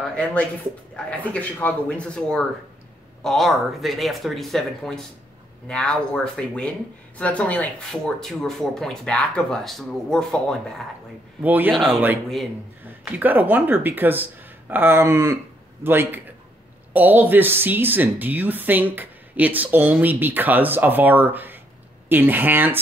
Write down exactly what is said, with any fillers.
Uh, and like, if I think if Chicago wins this, or are they, they have thirty-seven points now, or if they win, so that's only like four, two or four points back of us. So we're falling back. Like, well, yeah, like win. You gotta wonder because, um, like, all this season, do you think it's only because of our enhanced